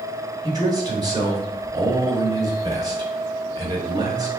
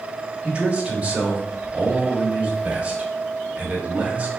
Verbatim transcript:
He dressed himself all in his best, and at last